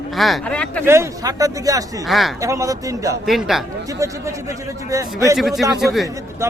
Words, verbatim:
হ্যাঁ সেই সাতটার দিকে আসছি, হ্যাঁ এখন মাত্র তিনটা তিনটা চিপে চিপে চিপে চিপে চিপে চিপে চিপে চিপে চিপে